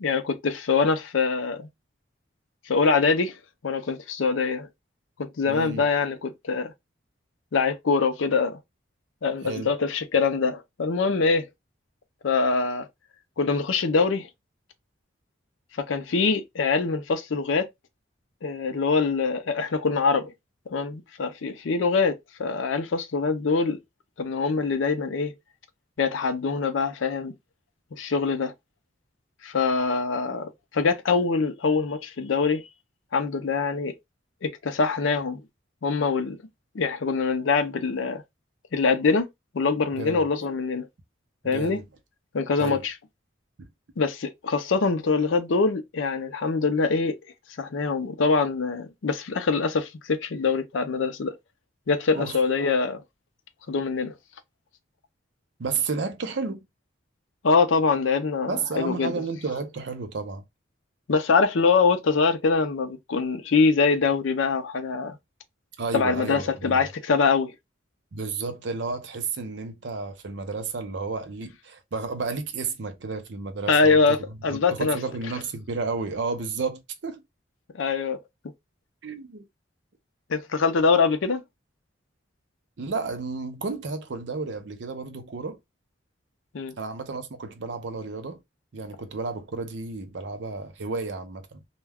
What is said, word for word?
يعني كنت في وأنا في في أولى إعدادي، وأنا كنت في السعودية. كنت زمان بقى، امم. يعني كنت لعيب كورة وكده. بس حلو. دلوقتي مفيش الكلام ده. فالمهم إيه، فكنا بنخش الدوري. فكان في عيال من فصل لغات، آه، اللي هو ال... احنا كنا عربي. تمام. ففي في لغات، فعيال فصل لغات دول كانوا هم اللي دايما ايه بيتحدونا بقى، فاهم؟ والشغل ده. ف... فجت اول اول ماتش في الدوري، الحمد لله يعني اكتسحناهم. هم وال يعني احنا كنا بنلعب بال... اللي قدنا واللي اكبر مننا جامد. واللي اصغر مننا، فاهمني؟ جامد. كان كذا ايوه. ماتش. بس خاصة بتوع اللغات دول، يعني الحمد لله ايه اكتسحناهم. وطبعا بس في الآخر للأسف مكسبش الدوري بتاع المدرسة ده. جت فرقة اوف. سعودية خدوه مننا. بس لعبته حلو. اه طبعا لعبنا بس حلو اهم حاجه جدا. ان انتوا لعبتوا حلو طبعا. بس عارف اللي هو وانت صغير كده، لما بتكون في زي دوري بقى وحاجة تبع ايوه المدرسة، ايوه بتبقى عايز تكسبها قوي. بالظبط، اللي هو تحس ان انت في المدرسه اللي هو ليك، بقى بقى ليك اسمك كده في المدرسه، وانت ايوه اثبتت بتاخد ثقه في نفسك. النفس كبيره قوي. اه بالظبط. ايوه. انت دخلت دوري قبل كده؟ لا م- كنت هدخل دوري قبل كده برضو كوره. مم. انا عامه اصلا ما كنتش بلعب ولا رياضه، يعني كنت بلعب الكوره دي بلعبها هوايه عامه.